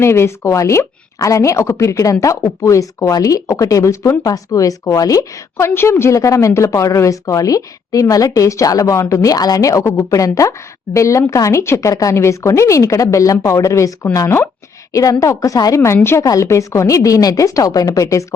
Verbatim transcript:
వేసుకోవాలి. అలానే ఒక పిరికిడంతా ఉప్పు వేసుకోవాలి, ఒక టేబుల్ స్పూన్ పసుపు వేసుకోవాలి, కొంచెం జీలకర్ర మెంతుల పౌడర్ వేసుకోవాలి. దీనివల్ల టేస్ట్ చాలా బాగుంటుంది. అలానే ఒక గుప్పెడంతా బెల్లం కానీ చక్కెర కానీ వేసుకోండి. నేను ఇక్కడ బెల్లం పౌడర్ వేసుకున్నాను. ఇదంతా ఒక్కసారి మంచిగా కలిపేసుకొని దీన్నైతే స్టవ్ పైన పెట్టేసుకోవాలి.